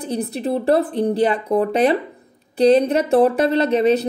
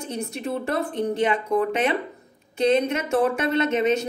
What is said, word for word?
institute of India Kottayam, കേന്ദ്ര തോട്ടവിള ഗവേഷണ